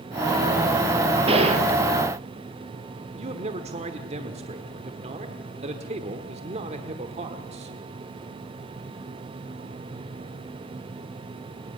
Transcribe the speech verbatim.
You have never tried to demonstrate, Hypnotic, that a table is not a hippopotamus.